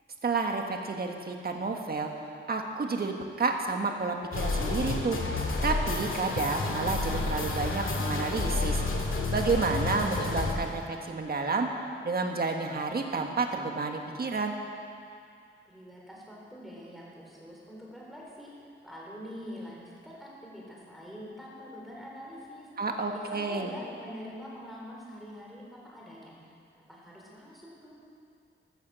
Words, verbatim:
Setelah refleksi dari cerita novel, aku jadi lebih peka sama pola pikir sendiri tuh. Tapi kadang malah jadi terlalu banyak menganalisis. Bagaimana mengimbangkan refleksi mendalam dengan menjalani hari tanpa terbebani pikiran? Beri batas waktu deh yang khusus untuk refleksi. Lalu nih, lanjutkan aktivitas lain tanpa beban analisis. Ah, oke. Biasakan ya menerima pengalaman sehari-hari apa adanya, tanpa harus langsung tuh.